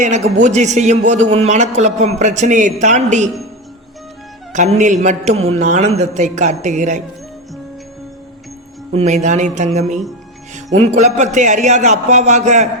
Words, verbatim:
எனக்கு பூஜை செய்யும் போது உன் மனக்குழப்பம் பிரச்சனையை தாண்டி கண்ணில் மட்டும் உன் ஆனந்தத்தை காட்டுகிறாய். உண்மைதானே தங்கமே? உன் குழப்பத்தை அறியாத அப்பாவாக